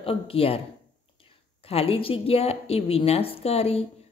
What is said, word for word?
અગિયાર. ખાલી જગ્યા એ વિનાશકારી